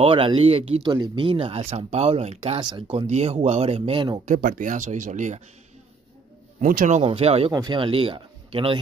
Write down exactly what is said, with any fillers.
Ahora Liga de Quito elimina al San Pablo en casa con diez jugadores menos. Qué partidazo hizo Liga. Mucho no confiaba, yo confiaba en Liga. Yo no dije